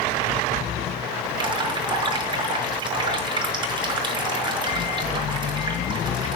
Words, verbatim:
(no speech)